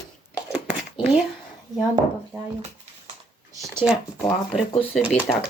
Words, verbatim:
І я додаю ще паприку собі. Так,